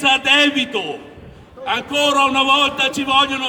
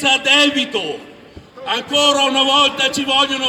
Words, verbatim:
Debito, ancora una volta ci vogliono